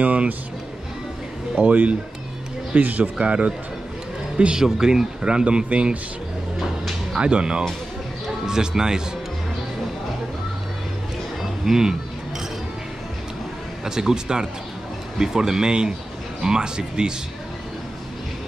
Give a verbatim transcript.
onions, oil, pieces of carrot, pieces of green random things. I don't know. It's just nice. Mmm. That's a good start before the main massive dish.